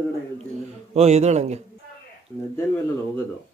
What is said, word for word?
ಓ ಇದ್ರೊಳಗೆ ಮಧ್ಯಾಹ್ನ ಮೇಲೆ ಹೋಗೋದು.